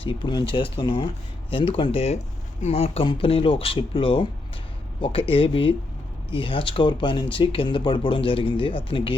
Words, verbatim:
ఇప్పుడు మేము చేస్తున్నాం. ఎందుకంటే మా కంపెనీలో ఒక షిప్లో ఒక ఏబీ ఈ హ్యాచ్ కవర్ పై నుంచి కింద పడిపోవడం జరిగింది. అతనికి